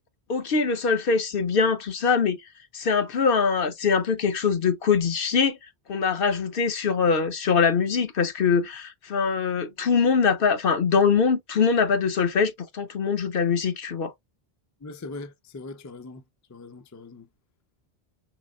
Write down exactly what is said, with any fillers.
Ok, le solfège c'est bien tout ça, mais c'est un peu un, c'est un peu quelque chose de codifié qu'on a rajouté sur euh, sur la musique parce que, enfin, euh, tout le monde n'a pas, enfin, dans le monde, tout le monde n'a pas de solfège, pourtant tout le monde joue de la musique, tu vois. Ouais, c'est vrai, c'est vrai, tu as raison, tu as raison, tu as raison.